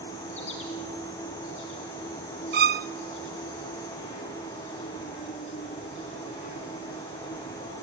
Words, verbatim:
(no speech)